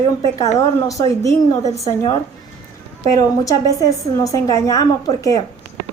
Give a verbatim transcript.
Soy un pecador, no soy digno del Señor, pero muchas veces nos engañamos porque